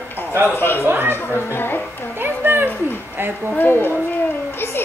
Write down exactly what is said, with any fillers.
Tyler probably wasn't on the first page. There's Murphy. April fourth.